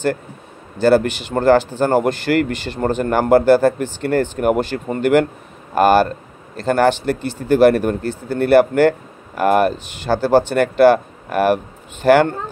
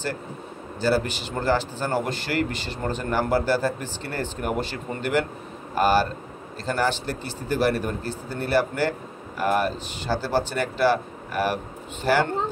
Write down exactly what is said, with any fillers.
যারা বিশ্বাস মোটরসে আসতে চান অবশ্যই বিশ্বাস মোটরসের নাম্বার দেওয়া থাকবে স্ক্রিনে স্ক্রিনে অবশ্যই ফোন দিবেন। আর এখানে আসলে কিস্তিতে গাড়ি নিতে পারেন। কিস্তিতে নিলে আপনি সাথে পাচ্ছেন একটা ফ্যান